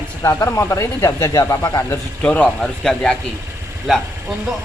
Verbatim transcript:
Starter motor ini tidak bisa diapa-apakan, harus didorong, harus ganti aki. Nah, untuk